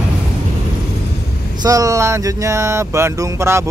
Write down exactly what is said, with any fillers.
Selanjutnya Bandung Prabu.